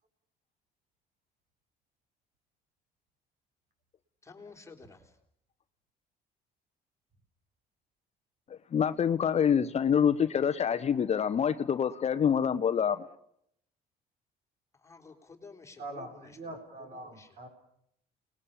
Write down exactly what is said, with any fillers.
تموم شد رفت. من فکر میکنم الیزیس جان اینو رو تو کراش عجیبی دارم. مایک تو باز کردی اومدم بالا. هم آقا کدومشه؟ سلام. کدومشه؟